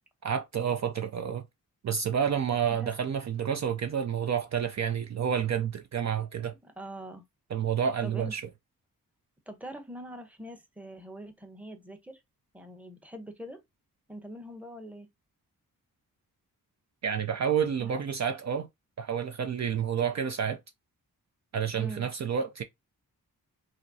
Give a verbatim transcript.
قعدت اه فترة اه بس بقى لما بجد. دخلنا في الدراسة وكده الموضوع اختلف، يعني اللي هو الجد الجامعة وكده، اه. فالموضوع قل طب بقى انت، شوية. طب تعرف ان انا اعرف ناس هوايتها ان هي تذاكر، يعني بتحب كده؟ انت منهم بقى ولا ايه؟ يعني بحاول برضه ساعات اه بحاول اخلي الموضوع كده ساعات، علشان في امم. نفس الوقت